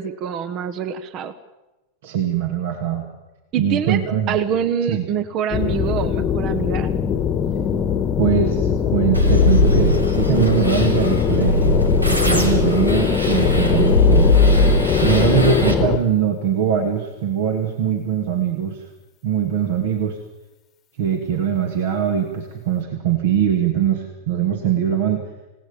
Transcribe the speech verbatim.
así como más relajado. Sí, más relajado. ¿Y Y tienes cuéntame, algún sí, mejor amigo o mejor amiga? pues, pues te cuento que esa amistad desde, desde niñez eh, no es una amistad, no, tengo varios, tengo varios muy buenos amigos, muy buenos amigos que quiero demasiado y pues que con los que confío y siempre nos, nos hemos tendido la mano.